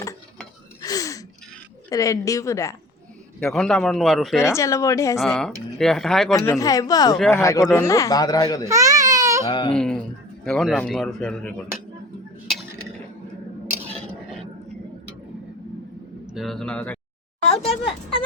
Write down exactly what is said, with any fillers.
ready ପୁରା ଦେଖନ୍ତୁ ଆମର ନୂଆ ରୋଷେଇ ଚାଲ ବଢିଆ ସେ ଟିକେ ହାଇ କରି ଦିଅନ୍ତୁ ଖାଇବ ଆଉ ରୋଷେଇ ହାଇ କରି ଦିଅନ୍ତୁ ବାଦ ହାଇ କରି ଦେ ହଁ ଦେଖନ୍ତୁ ଆମ ନୂଆ ରୋଷେଇ ରୋଷେଇ କରି ଦେରଜନା